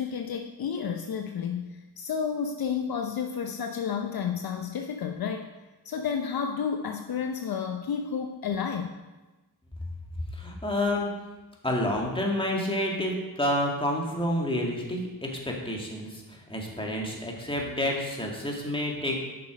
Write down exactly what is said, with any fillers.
can take years, literally. So, staying positive for such a long time sounds difficult, right? So, then how do aspirants uh, keep hope alive? Um, a long-term mindset is, uh, comes from realistic expectations. As parents accept that success may take